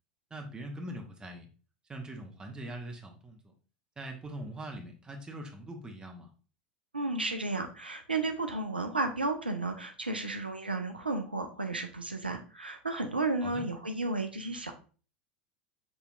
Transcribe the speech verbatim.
那别人根本就不在意。像这种缓解压力的小动作，在不同文化里面，它接受程度不一样吗？嗯，是这样。面对不同文化标准呢，确实是容易让人困惑或者是不自在。那很多人好的，呢也会因为这些小